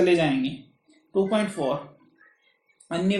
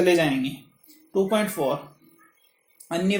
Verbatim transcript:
चले जाएंगे। Two point four अन्य